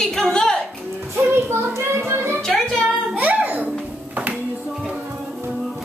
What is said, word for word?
Come look. Timmy, Georgia.